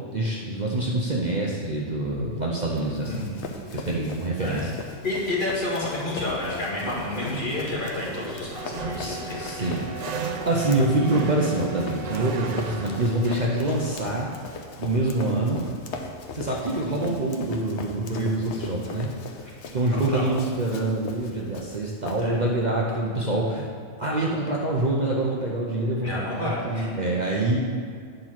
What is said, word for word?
Nós no segundo semestre do, lá nos Estados Unidos, assim, que eu tenho como referência. E, e deve ser uma lançamento mundial, né? Acho que é mesmo, no mesmo dia já vai estar em todos os cantos. Sim. Assim, eu fui preocupado assim, tá? Eles vão deixar de lançar no mesmo ano. Você sabe que rola um pouco do programa dos outros jogos, né? Então, o jogo ali esperando o G T A seis e tal, é. vai virar que o pessoal, ah, eu ia comprar tal jogo, mas agora eu vou pegar o dinheiro e vou comprar. É, aí